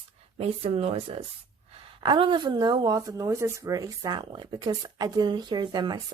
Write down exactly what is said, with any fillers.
made some noises. I don't even know what the noises were exactly because I didn't hear them myself.